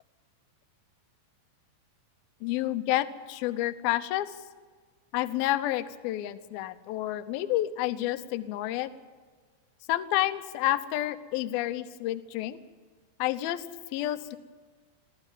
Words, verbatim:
You get sugar crashes? I've never experienced that, or maybe I just ignore it. Sometimes after a very sweet drink, I just feel sleepy.